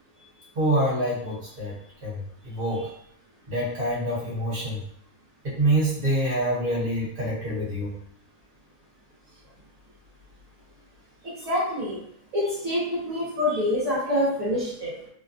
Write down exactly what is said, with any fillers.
Oh, I like books that can evoke that kind of emotion. It means they have really connected with you. Exactly. It stayed with me for days after I finished it.